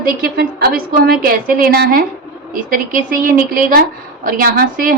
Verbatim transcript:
देखिए फ्रेंड्स, अब इसको हमें कैसे लेना है, इस तरीके से ये निकलेगा और यहाँ से